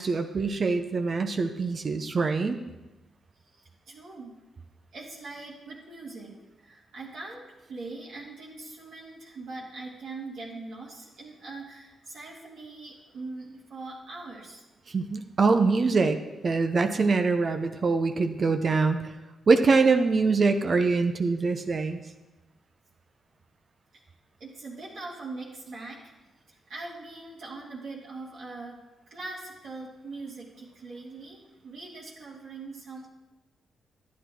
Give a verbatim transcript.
to appreciate the masterpieces, right? True. It's like with music. I can't play an instrument, but I can get lost in a symphony mm, for hours. Oh, music. Uh, that's another rabbit hole we could go down. What kind of music are you into these days? It's a bit of a mixed bag. I've been on a bit of a classical music kick lately, rediscovering some